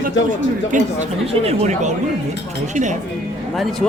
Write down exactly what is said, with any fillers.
진짜 진짜 잘하시네 보니까 얼굴을 좋으시네. 많이 좋아.